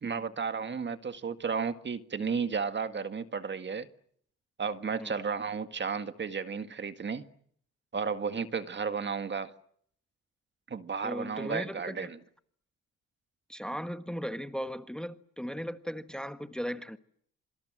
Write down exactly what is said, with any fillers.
मैं बता रहा हूँ, मैं तो सोच रहा हूँ कि इतनी ज्यादा गर्मी पड़ रही है। अब मैं चल हम्म। रहा हूँ चांद पे जमीन खरीदने, और अब वहीं पे घर बनाऊंगा और बाहर तो बनाऊंगा तुम्हें नहीं एक लगता कि गार्डन। चांद पे तुम रह नहीं पाओगे? तुम्हें लग, तुम्हें नहीं लगता कि चांद कुछ ज्यादा ही ठंडा